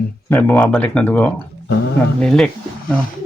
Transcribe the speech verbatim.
may bumabalik na dugo. Ah. Naglilik. No?